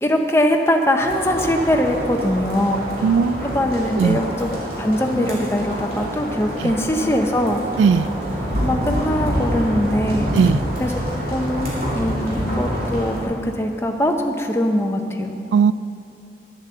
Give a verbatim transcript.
이렇게 했다가 항상 실패를 했거든요. 음. 초반에는 네. 매력도 반전 매력이다 이러다가 또 결국엔 씨씨에서 네. 한번 끝나버렸는데 네. 그래서 조금 이것도 그렇게 될까 봐 좀 두려운 것 같아요. 어.